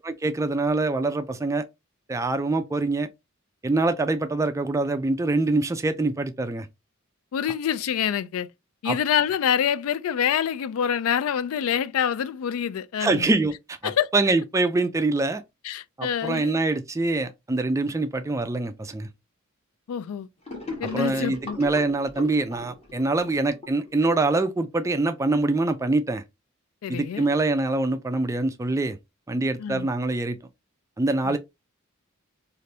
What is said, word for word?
கேட்கறதுனால வளர்ற பசங்க ஆர்வமா போறீங்க. என்னால தடைப்பட்டதா இருக்கக்கூடாது அப்டின்ட்டு ரெண்டு நிமிஷம் சேர்த்து நிப்பாட்டிட்டாருங்க. புரிஞ்சிருச்சுங்க எனக்கு. அப் இதனால தான் நெறைய பேருக்கு வேலைக்கு போற நேரம் வந்து லேட் ஆவுதுன்னு புரியுது. அ. ஐய்யய்யோ! அப்பங்க இப்ப எப்டின்னு தெரியல. அப்புறம் அ. என்ன ஆயிடுச்சு, அந்த ரெண்டு நிமிஷம் நிப்பாட்டியும் வரலங்க பசங்க. ஓஹோ! அப்புறம் என்னாச்சு இதுக்கு அப்புறம்? மேல என்னால தம்பி நான் என்னால எனக்கு என் என்னோட அளவுக்கு உட்பட்டு என்ன பண்ண முடியுமோ நான் பண்ணிட்டேன். இதுக்கு சரிங்க. மேல என்னால ஒண்ணும் பண்ண முடியாதுன்னு சொல்லி, வண்டி எடுத்துட்டாரு. ம். நாங்களும் ஏறிட்டோம். அந்த நாலு ம்.